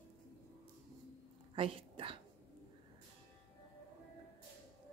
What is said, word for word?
Ahí está.